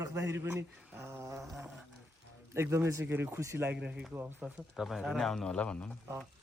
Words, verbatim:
राख्दाखेरि पनि एकदमै चाहिँ के अरे खुसी लागिरहेको अवस्था छ। तपाईँहरू पनि आउनु होला भनौँ।